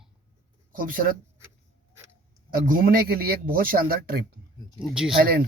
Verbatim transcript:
खूबसूरत घूमने के लिए एक बहुत शानदार ट्रिप जी थाईलैंड